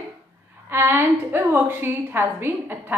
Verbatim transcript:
and a worksheet has been attached.